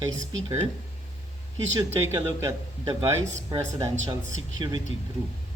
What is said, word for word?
Speaker, he should take a look at the Vice Presidential Security Group.